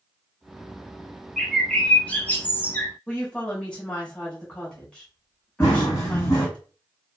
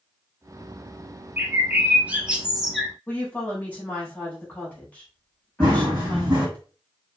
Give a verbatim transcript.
Will you follow me to my side of the cottage? I shall find it.